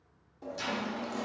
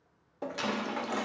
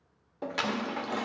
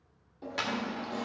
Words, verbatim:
(no speech)